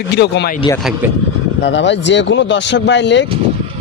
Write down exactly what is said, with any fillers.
কিরকম আইডিয়া থাকবে দাদা ভাই? যে কোনো দর্শক ভাই লেখ